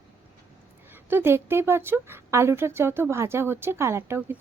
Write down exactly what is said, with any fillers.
তো দেখতেই পাচ্ছ আলুটা যত ভাজা হচ্ছে কালারটাও কিন্তু